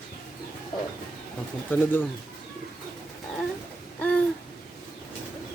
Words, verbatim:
Papunta na doon.